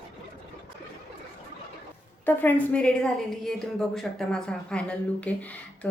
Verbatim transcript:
तर फ्रेंड्स मी रेडी झालेली आहे, तुम्ही बघू शकता माझा फायनल लुक आहे. तर